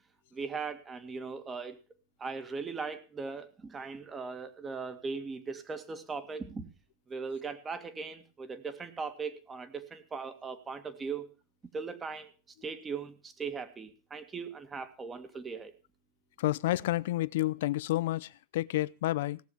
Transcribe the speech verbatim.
we had. And you know uh, it, I really like the kind uh, the way we discuss this topic. We will get back again with a different topic on a different po- uh, point of view. Till the time, stay tuned, stay happy. Thank you, and have a wonderful day ahead. It was nice connecting with you. Thank you so much. Take care. Bye bye.